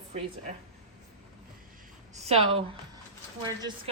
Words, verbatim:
freezer. So we're just gonna